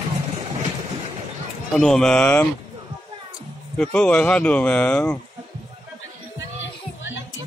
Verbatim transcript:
Ano ma'am? Pepe, why ka ano ma'am?